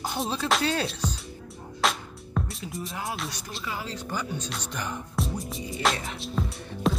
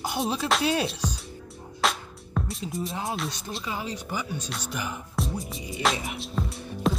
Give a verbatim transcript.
Oh, look at this. We can do all this. Look at all these buttons and stuff. Oh, yeah.